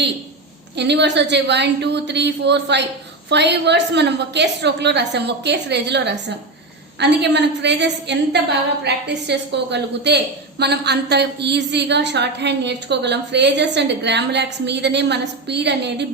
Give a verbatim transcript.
ఎన్ని వర్డ్స్ వచ్చాయి? One two three four five five words మనం ఒకే స్ట్రోక్లో రాసాం, ఒకే ఫ్రేజ్లో రాసాం. అందుకే మనకు ఫ్రేజెస్ ఎంత బాగా ప్రాక్టీస్ చేసుకోగలిగితే మనం అంత ఈజీగా షార్ట్ హ్యాండ్ నేర్చుకోగలం. ఫ్రేజెస్ అండ్ గ్రామలాక్స్ మీదనే మన స్పీడ్ అనేది